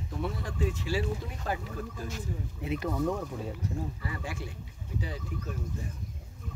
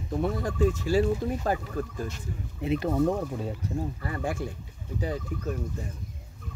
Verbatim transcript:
তোমাকে করতে ছেলের মতনই পাঠ করতে হচ্ছে। এদিকটা অন্ধকার পড়ে যাচ্ছে না? হ্যাঁ ব্যাকলাইট, এটা ঠিক করে নিতে হবে।